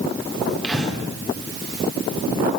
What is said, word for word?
(no speech)